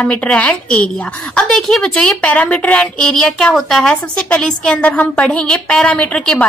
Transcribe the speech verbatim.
Parameter and area. अब देखिए बच्चों, ये पैरामीटर एंड एरिया क्या होता है। सबसे पहले इसके अंदर हम पढ़ेंगे पैरामीटर के बारे में।